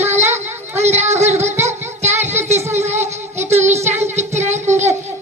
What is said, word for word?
मला पंधरा ऑगस्ट बद्दल चार सती समोर हे तुम्ही शांत चित्र ऐकून घ्या.